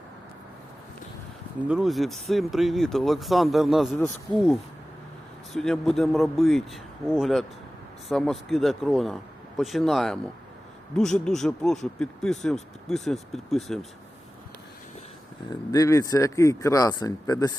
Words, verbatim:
Друзі, всім привіт! Олександр на зв'язку. Сьогодні будемо робити огляд самоскида крона. Починаємо. Дуже-дуже прошу, підписуємось, підписуємось, підписуємось. Дивіться, який красень. п'ятдесят